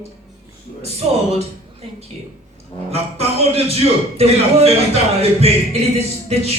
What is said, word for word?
sword. Thank you. La parole de Dieu est la véritable épée. It is the